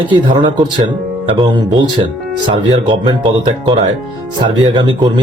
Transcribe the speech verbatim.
অনেকেই ধারণা করছেন এবং বলছেন সার্বিয়ার গভর্নমেন্ট পদত্যাগ করায় সার্বিয়াগামী কর্মী